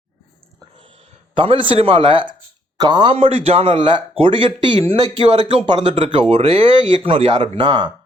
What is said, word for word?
தமிழ் சினிமாவில் காமெடி ஜானரில் கொடிகட்டி இன்னைக்கு வரைக்கும் பறந்துட்டு இருக்க ஒரே இயக்குனர் யார் அப்படின்னா